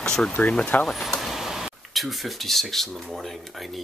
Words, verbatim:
Oxford Green Metallic. two fifty-six in the morning. I need